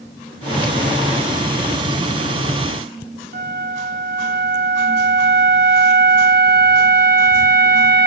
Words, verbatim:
(no speech)